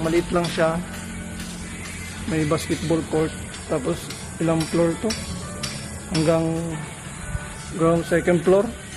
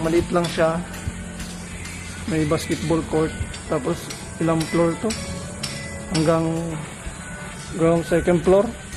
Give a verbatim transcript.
Maliit lang siya. May basketball court. Tapos ilang floor to? Hanggang ground second floor.